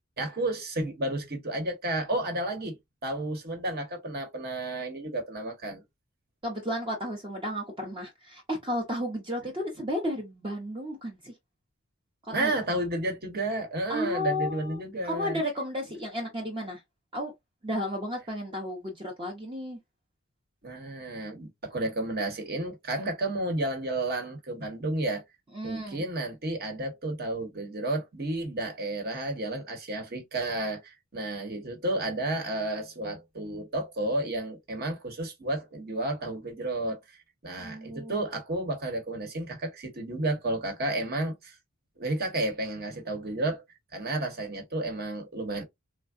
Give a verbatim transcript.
Ya aku segi, baru segitu aja Kak. Oh ada lagi tahu Sumedang, Kakak pernah pernah ini juga pernah makan? Kebetulan kalau tahu Sumedang aku pernah. Eh kalau tahu gejrot itu sebenarnya dari Bandung bukan sih? Kalau Nah tahu tahu gejrot juga, eh, dan dari Bandung Oh, juga. kamu ada rekomendasi yang enaknya di mana? Aku udah lama banget pengen tahu gejrot lagi nih. Nah, aku rekomendasiin kan Kakak mau jalan-jalan ke Bandung ya. Hmm. Mungkin nanti ada tuh tahu gejrot di daerah Jalan Asia Afrika. Nah, itu tuh ada eh, suatu toko yang emang khusus buat jual tahu gejrot. Nah, itu tuh Oh. aku bakal rekomendasiin Kakak ke situ juga kalau Kakak emang, jadi Kakak ya pengen ngasih tahu gejrot karena rasanya tuh emang lumayan